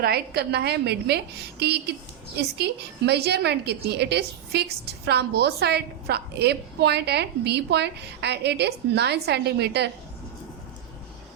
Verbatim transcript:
Right करना है mid में कि, कि इसकी मेजरमेंट कितनी। It is fixed from both side, from A point and B point, and it is nine centimetre.